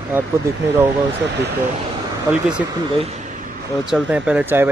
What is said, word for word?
आपको दिख नहीं रहा होगा, सब दिख रहा है, हल्की सी खुल गई। तो चलते हैं, पहले चाय